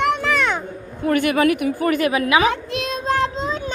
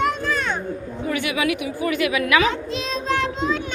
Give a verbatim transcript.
পড়ে যাবানি, তুমি পড়ে যাবানি। নামো।